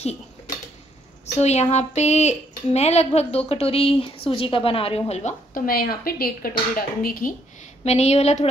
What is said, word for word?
घी। सो यहाँ पे मैं लगभग दो कटोरी सूजी का बना रही हूँ हलवा, तो मैं यहाँ पे डेढ़ कटोरी डालूंगी घी। मैंने ये वाला थोड़ा